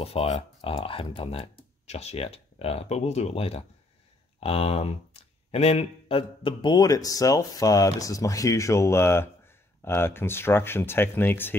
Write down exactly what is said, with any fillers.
qualifier. Uh, I haven't done that just yet, uh, but we'll do it later. Um, and then uh, the board itself, uh, this is my usual uh, uh, construction techniques here.